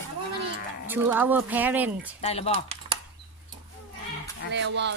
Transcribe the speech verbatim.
to our parents ได้แล้วบอกแล้วว่า